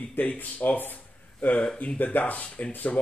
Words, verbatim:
he takes off uh, in the dust and so on.